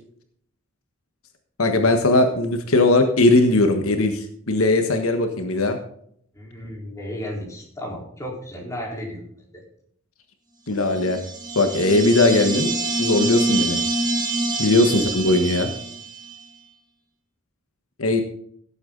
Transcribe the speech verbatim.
Kanka ben sana bir kere olarak eril diyorum. Eril. Bir L'ye sen gel bakayım bir daha. Hmm, neye geldik? Tamam. Çok güzel. Lale diyorum ben de. Bir Lale. Bak E'ye bir daha geldin. Zorluyorsun beni. Biliyorsun sen bu oyunu ya. E,